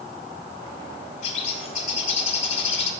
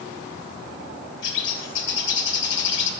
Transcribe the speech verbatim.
(no speech)